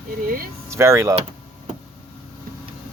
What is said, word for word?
It is? It's very low.